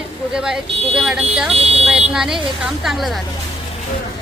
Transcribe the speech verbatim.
गुगे बाई गुगे मॅडमच्या प्रयत्नाने हे काम चांगलं झालं.